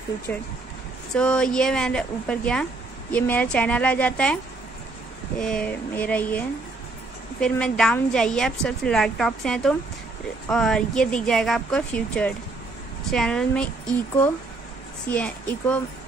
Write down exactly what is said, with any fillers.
Future. तो ये मैंने ऊपर गया, ये मेरा चैनल आ जाता है, ये मेरा ये। फिर मैं डाउन जाइए आप सबसे लैपटॉप से हैं तो, और ये दिख जाएगा आपको फ्यूचर चैनल में इको सी इको